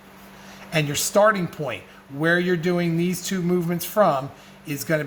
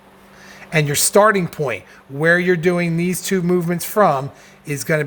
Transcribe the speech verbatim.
And your starting point, where you're doing these two movements from, is going to